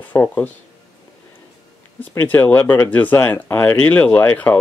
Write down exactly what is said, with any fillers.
focus. It's pretty elaborate design. I really like how